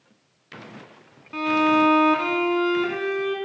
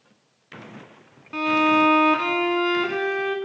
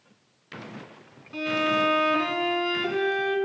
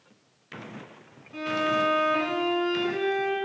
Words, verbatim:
(no speech)